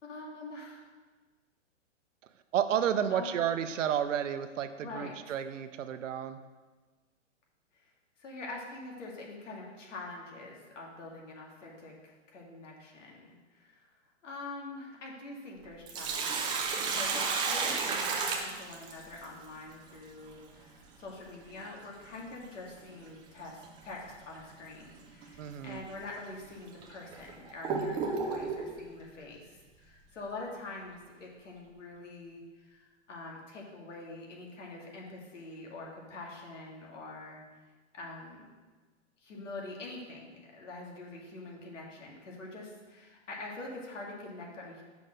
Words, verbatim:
Other than what you already said already with like the right. groups dragging each other down. So you're asking if there's any kind of challenges on building an authentic connection. Um, I do think there's challenges because as we're talking to one another online through social media, we're kind of just seeing text, text on a screen. Mm-hmm. And we're not really seeing the person or hearing the voice or seeing the face. So a lot of times it can really um, take away any kind of empathy or compassion or um, humility, anything that has to do with a human connection. Because we're just, I, I feel like it's hard to connect on a